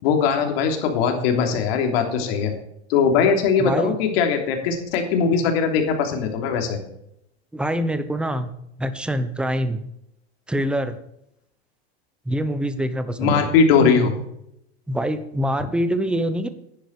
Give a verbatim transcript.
वो गाना तो भाई उसका बहुत फेमस है यार, ये बात तो सही है। तो भाई अच्छा ये बताओ भाई कि क्या कहते हैं, किस टाइप की मूवीज वगैरह देखना पसंद है तुम्हें वैसे? भाई मेरे को ना एक्शन, क्राइम, थ्रिलर, ये मूवीज देखना पसंद है। मारपीट हो रही हो? भाई मारपीट भी, ये नहीं कि